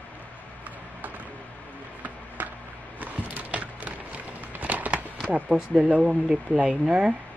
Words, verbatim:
Tapos dalawang lip liner.